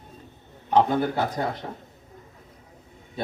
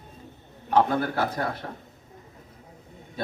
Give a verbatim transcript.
আপনাদের কাছে আসা